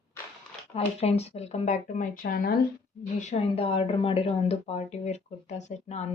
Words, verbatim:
Hi friends, welcome back to my channel. Meesho ಇಂದ order ಮಾಡಿರೋ ಒಂದು ಪಾರ್ಟಿ ವೇರ್ ಕುರ್ತಾ ಸೆಟ್ ನ